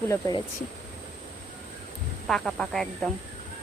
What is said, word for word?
তুলে পেরেছি, পাকা পাকা একদম।